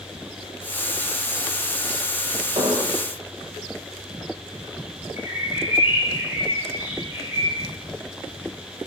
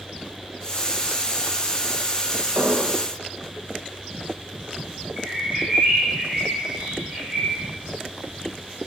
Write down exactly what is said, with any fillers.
(no speech)